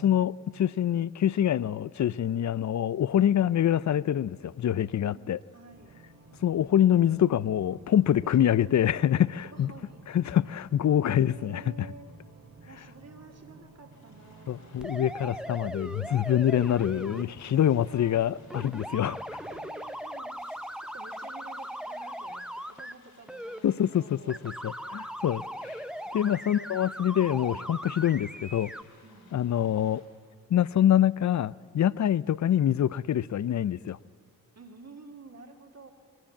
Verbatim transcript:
その中心に旧市街の中心にあのお堀が巡らされてるんですよ。城壁があって、そのお堀の水とかもポンプで汲み上げて豪快ですね。上から下までずぶ濡れになるひどいお祭りがあるんですよ。そうそうそうそうそうそうそう。で、まあ、そんなお祭りでもう本当ひどいんですけど、あのなそんな中屋台とかに水をかける人はいないんですよ。